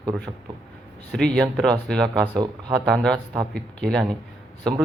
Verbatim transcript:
करू शकतो. श्री यंत्र असलेला कासव हा तांदळात स्थापित केल्याने समृद्ध